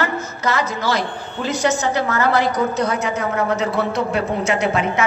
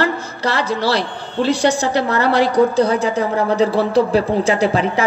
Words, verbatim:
কাজ নয়, পুলিশের সাথে মারামারি করতে হয় যাতে আমরা আমাদের গন্তব্যে পৌঁছাতে পারি।